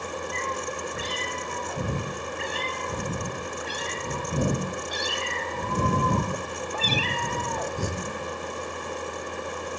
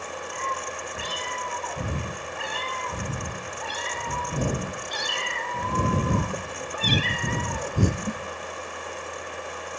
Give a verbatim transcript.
(no speech)